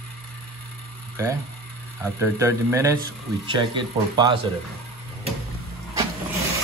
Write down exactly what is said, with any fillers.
Okay, after thirty minutes, we check it for positive.